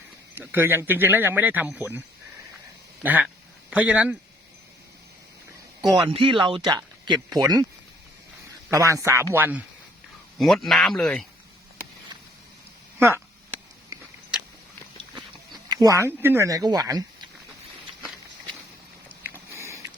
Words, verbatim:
คือยังจริงๆแล้วยังไม่ได้ทำผลนะฮะเพราะฉะนั้นก่อนที่เราจะเก็บผลประมาณสามวันงดน้ำเลยหวานกินหน่อยไหนก็หวาน